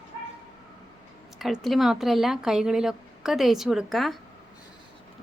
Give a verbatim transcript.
കഴുത്തിൽ മാത്രമല്ല കൈകളിലൊക്കെ തേച്ച് കൊടുക്കുക.